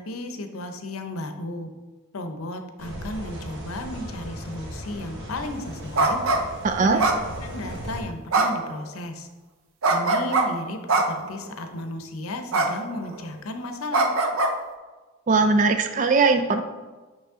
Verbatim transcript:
Tapi situasi yang baru, robot akan mencoba mencari solusi yang paling sesuai Heeh. berdasarkan data yang pernah diproses. Ini mirip seperti saat manusia sedang memecahkan masalah. Wah, menarik sekali ya info.